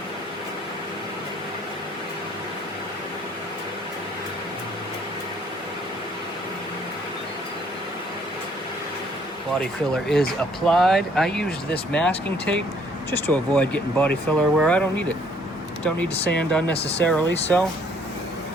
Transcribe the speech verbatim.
Body filler is applied. I used this masking tape just to avoid getting body filler where I don't need it. Don't need to sand unnecessarily, so